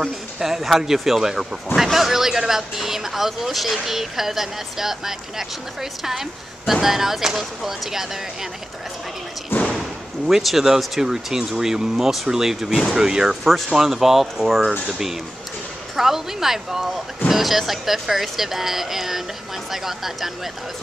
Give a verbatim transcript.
How did you feel about your performance? I felt really good about Beam. I was a little shaky because I messed up my connection the first time, but then I was able to pull it together and I hit the rest of my Beam routine. Which of those two routines were you most relieved to be through? Your first one in the vault or the Beam? Probably my vault, because it was just like the first event, and once I got that done with, I was